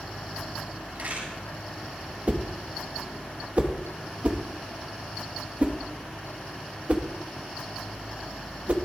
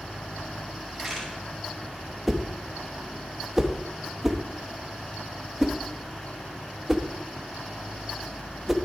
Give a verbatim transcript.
(no speech)